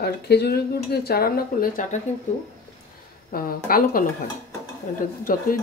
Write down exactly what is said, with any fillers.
আর খেজুরের গুড় দিয়ে চা রান্না করলে চাটা কিন্তু কালো কালো হয়। এটা যতই